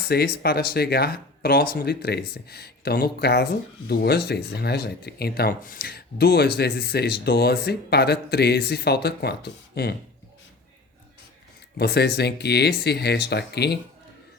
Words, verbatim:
seis para chegar próximo de treze. Então, no caso, duas vezes, né, gente? Então, duas vezes seis, doze. Para treze, falta quanto? um. Vocês veem que esse resto aqui